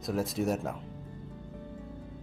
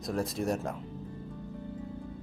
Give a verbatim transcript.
So let's do that now.